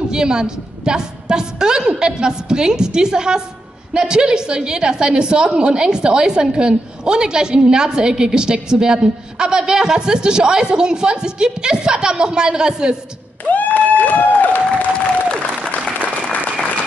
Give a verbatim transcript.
jemand, dass das irgendetwas bringt, dieser Hass? Natürlich soll jeder seine Sorgen und Ängste äußern können, ohne gleich in die Nazi-Ecke gesteckt zu werden. Aber wer rassistische Äußerungen von sich gibt, ist verdammt nochmal ein Rassist.